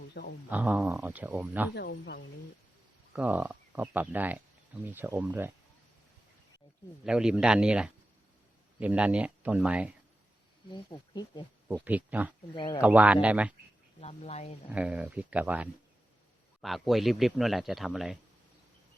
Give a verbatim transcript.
ชะอมอ๋อเอาชะอมเนาะชะอมฝั่งนี้ก็ก็ปรับได้ต้องมีชะอมด้วยแล้วริมด้านนี้ล่ะริมด้านนี้ต้นไม้นี่ปลูกพริกเลยปลูกพริกเนาะกะวานได้ไหมลำไรเออพริกกะวานป่ากล้วยริบๆนั่นแหละจะทำอะไร